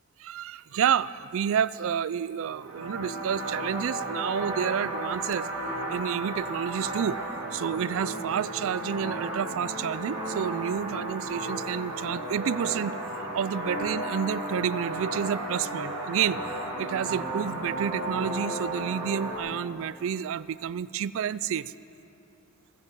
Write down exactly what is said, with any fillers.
Yeah, we have uh, e- uh, you know discussed challenges. Now there are advances in E V technologies too. So it has fast charging and ultra fast charging. So new charging stations can charge eighty percent of the battery in under thirty minutes, which is a plus point. Again, it has improved battery technology. So the lithium ion batteries are becoming cheaper and safe.